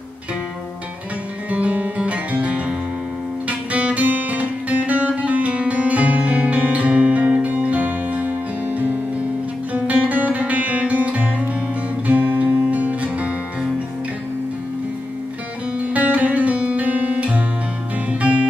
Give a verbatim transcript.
(no speech)